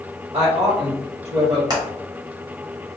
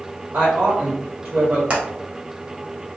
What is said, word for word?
I oughtn't to have